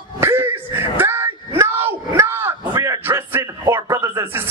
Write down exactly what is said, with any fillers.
peace they know not. We are addressing our brothers and sisters